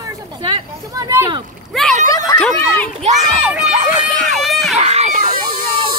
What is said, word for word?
Set. Come on, Ray. Ray, come on. Go. Go. Ray.